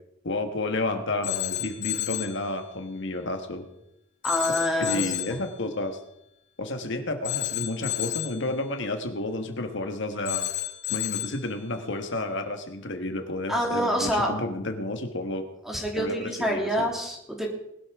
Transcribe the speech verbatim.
puedo, puedo levantar diez mil toneladas con mi brazo. Ah, Y sí. esas cosas, o sea, sería capaz de hacer muchas cosas, ¿no? Pero la humanidad supongo con super fuerza, o sea, imagínate si tenemos una fuerza de agarra así increíble, poder hacer Ah, o muchos sea, componentes nuevos, supongo o sea que que voy a prescindir de eso. utilizarías,